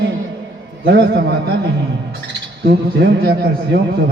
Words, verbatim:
गलत समाता नहीं, तुम स्वयं जाकर स्वयं